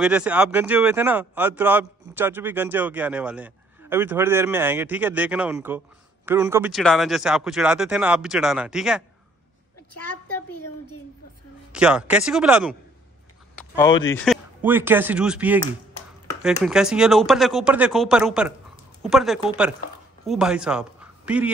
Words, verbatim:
जैसे आप गंजे हुए थे ना, आज तो आप चाचू भी गंजे होके आने वाले हैं। अभी थोड़ी देर में आएंगे, ठीक है? देखना उनको, फिर उनको भी चिढ़ाना, जैसे आपको चिढ़ाते थे ना, आप भी चिढ़ाना, ठीक है? तो क्या कैसी को पिला दूं? आओ जी। वो कैसी जूस पिएगी? एक मिनट, कैसी? ये लो, ऊपर देखो, ऊपर देखो, ऊपर ऊपर ऊपर देखो, ऊपर। ओ भाई साहब, पी रही है।